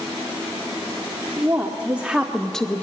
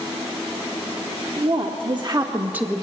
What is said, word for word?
What has happened to the